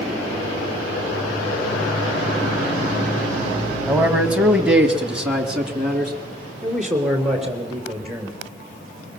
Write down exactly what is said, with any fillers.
However, it's early days to decide such matters, and we shall learn much on the depot journey.